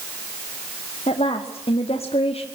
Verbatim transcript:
At last, in the desperation